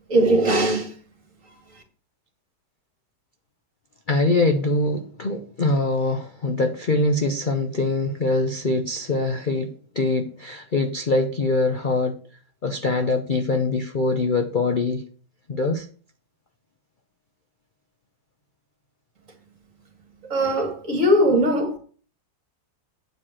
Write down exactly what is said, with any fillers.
every time. Area I do too. Uh, that feelings is something else. It's uh, it, it it's like your heart uh, stand up even before your body does. Uh, you know,